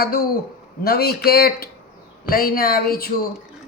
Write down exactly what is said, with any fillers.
આદુ નવી કેટ લઈને આવી છું.